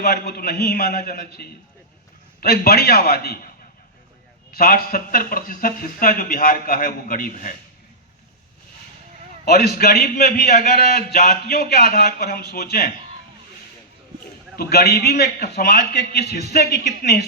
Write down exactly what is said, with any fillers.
परिवार को तो नहीं ही माना जाना चाहिए। तो एक बड़ी आबादी साठ सत्तर प्रतिशत हिस्सा जो बिहार का है वो गरीब है, और इस गरीब में भी अगर जातियों के आधार पर हम सोचें तो गरीबी में समाज के किस हिस्से की कितने